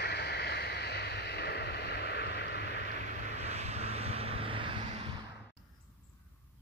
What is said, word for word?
(no speech)